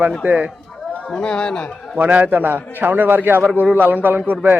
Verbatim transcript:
পানিতে মনে হয় না, মনে হয় তো না। সামনের বার কি আবার গরু লালন পালন করবে?